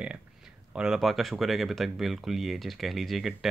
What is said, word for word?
और अल्लाह पाक का शुक्र है कि अभी तक बिल्कुल ये चीज़ कह लीजिए कि